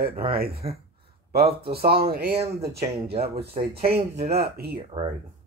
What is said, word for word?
Right. Both the song and the change up, which they changed it up here, right?